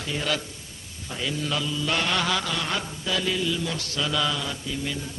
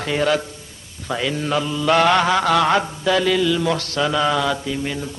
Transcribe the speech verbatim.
الآخرة فإن الله أعد للمحسنات منكم